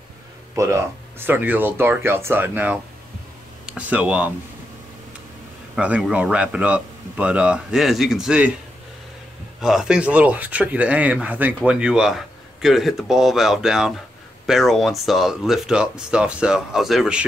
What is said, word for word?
But uh, it's starting to get a little dark outside now. So um, I think we're going to wrap it up. But uh, yeah, as you can see, uh, things are a little tricky to aim. I think when you uh, go to hit the ball valve down, barrel wants to lift up and stuff. So I was overshooting.